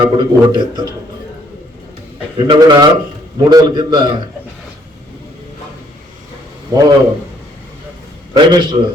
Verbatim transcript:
అప్పటికి ఓటేస్తారు. నిన్న కూడా మూడు రోజుల కింద ప్రైమ్ మినిస్టర్